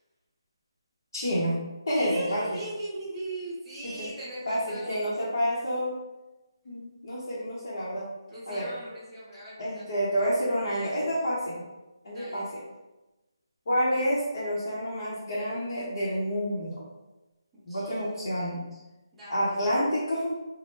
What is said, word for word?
Tina, ese fácil. Sí, tenés Fácil, razón. que no sepa eso, no sé, no sé la verdad. En A sí, ver, hombre, sí, hombre. A ver, contame. este, te voy a decir un año. Esto es fácil, esto es Dale. fácil. ¿Cuál es el océano más grande del mundo? Otras Ye- opciones. Dale. Atlántico,